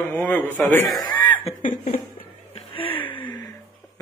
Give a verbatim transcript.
मुंह में घुसा दे।